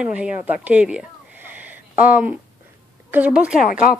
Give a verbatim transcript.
And we're hanging out with Octavia. Um, because we're both kind of like opposites.